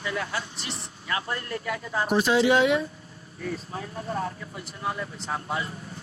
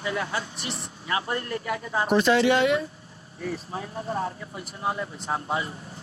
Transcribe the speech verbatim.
हर चीज यहाँ पर ही लेके आके। कौन सा एरिया है ये? इस्माइल नगर आर के फंक्शन हॉल है भाई, शाम बाजू।